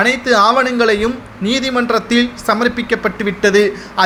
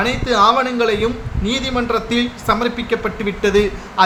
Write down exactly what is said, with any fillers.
அனைத்து ஆவணங்களையும் நீதிமன்றத்தில் சமர்ப்பிக்கப்பட்டுவிட்டது.